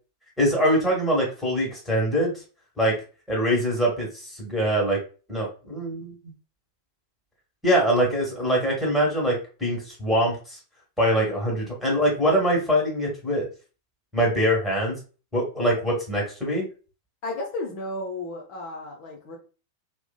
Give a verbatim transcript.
Is are we talking about like fully extended? Like it raises up its uh, like no. Mm. Yeah, like it's like I can imagine like being swamped by like a hundred and like what am I fighting it with? My bare hands? What like what's next to me? I guess there's no uh like re-